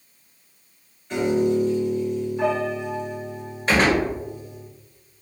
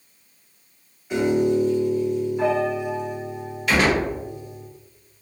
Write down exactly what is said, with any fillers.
(no speech)